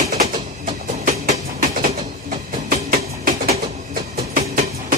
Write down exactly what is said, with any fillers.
(no speech)